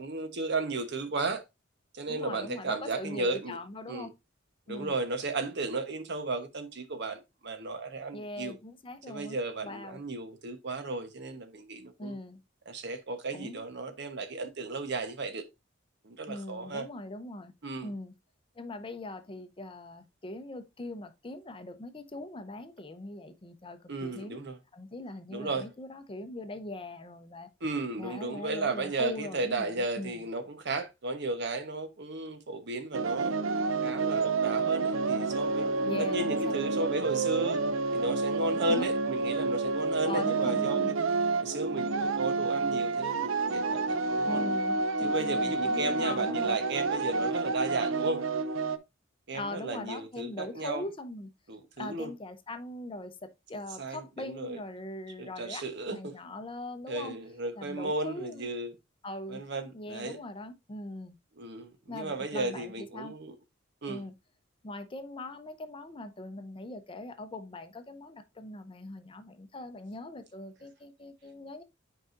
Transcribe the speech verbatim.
Cũng chưa ăn nhiều thứ quá, cho Đúng nên là rồi, bạn đúng sẽ rồi, đâu cảm có giác sự cái nhiều lựa nhớ chọn đâu, đúng hông? ừm, đúng Ừm. rồi, nó sẽ ấn tượng, nó in sâu vào cái tâm trí của bạn, mà nó sẽ ăn nhiều. Yeah, chính xác Chứ luôn bây á. giờ bạn Wow! ăn nhiều thứ quá rồi, cho nên là mình nghĩ nó cũng, Ừm. à, sẽ có cái gì Đúng. đó nó đem lại cái ấn tượng lâu dài như vậy được, cũng rất là khó Ừm, đúng ha. rồi, đúng rồi. Ừm. Ừm, nhưng mà bây giờ thì, ờ, kiểu giống như, kêu mà kiếm lại được mấy cái chú mà bán kẹo như vậy thì, trời, cực kỳ Ừm, hiếm, đúng rồi. thậm chí là hình như Đúng là rồi. mấy chú đó, kiểu giống như, đã già rồi và Ừm, đúng, đã đúng. đã Với đã là bây về giờ hưu cái rồi thời chẳng đại hạn. giờ thì Ừm. nó cũng khác, có nhiều cái nó cũng phổ biến và nó khá là độc đáo hơn ấy, thì so với tất Yeah, nhiên những chính cái xác. thứ so với hồi xưa thì nó sẽ ngon Ừm hơn đấy, hứm. mình nghĩ là nó sẽ ngon hơn đấy, Ờ. nhưng mà do cái hồi xưa mình không có đồ ăn nhiều cho nên mình có thể cảm thấy nó không ngon. Ừm. Chứ bây giờ ví dụ như kem nha, bạn nhìn lại kem bây giờ nó rất là đa dạng, đúng không? Kem Ờ, rất đúng là rồi đó, nhiều thứ kem khác đủ thứ nhau, xong rồi, đủ ờ, thứ kem luôn. trà xanh rồi xịt, Trà ờ, xanh, đúng topping rồi, rồi rồi rồi trà rắc sữa, này nọ lên, đúng ừ, hông? rồi khoai Làm đủ môn, thứ rồi luôn. dừa, Ừ, vân vân, yeah, đúng đấy. rồi đó. Ừm. Ừm, Mà nhưng mà bây mà giờ thì bạn thì mình sao? cũng ừm. Ừm, ngoài cái món mấy cái món mà tụi mình nãy giờ kể ra, ở vùng bạn có cái món đặc trưng nào mà hồi nhỏ bạn thơ bạn nhớ về từ cái cái cái cái nhớ nhất?